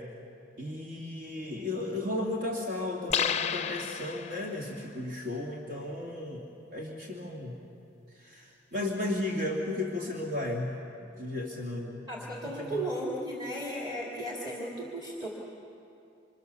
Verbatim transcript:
E rola muito assalto, rola muita pressão, né, nesse tipo de show, então a gente não. Mas, mas diga, por que que você não vai? Já você não. Ah, porque eu tô muito longe, né? E é- ia ser muito custoso.